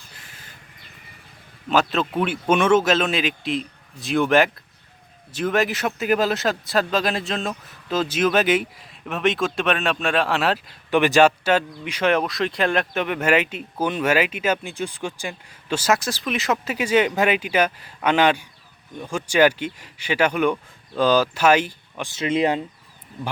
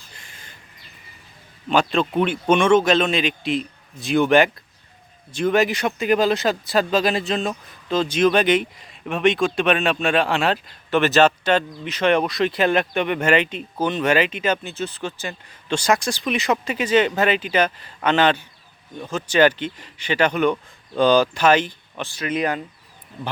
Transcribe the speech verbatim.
মাত্র কুড়ি পনেরো গ্যালনের একটি জিও ব্যাগ। জিও ব্যাগই সব থেকে ভালো ছাদ ছাদ বাগানের জন্য। তো জিও ব্যাগেই এভাবেই করতে পারেন আপনারা আনার। তবে জাতটার বিষয়ে অবশ্যই খেয়াল রাখতে হবে, ভ্যারাইটি কোন ভ্যারাইটিটা আপনি চুজ করছেন। তো সাকসেসফুলি সব থেকে যে ভ্যারাইটিটা আনার হচ্ছে আর কি, সেটা হলো থাই, অস্ট্রেলিয়ান,